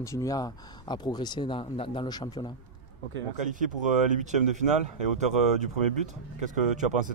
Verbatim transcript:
continuer à, à progresser dans, dans, dans le championnat. Ok, on qualifié pour euh, les huitièmes de finale et auteur euh, du premier but. Qu'est-ce que tu as pensé?